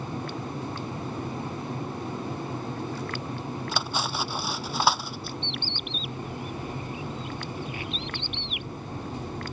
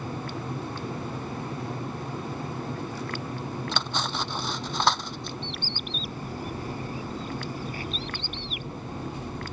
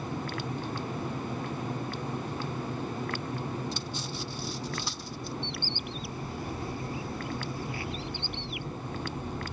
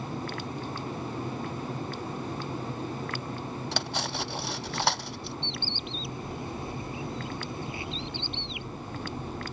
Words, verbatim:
(no speech)